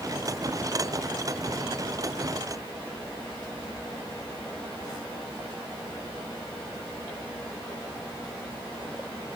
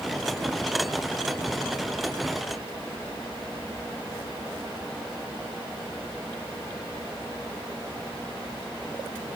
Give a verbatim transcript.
(no speech)